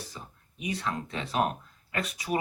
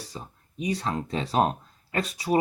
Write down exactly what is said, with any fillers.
이 상태에서 X축으로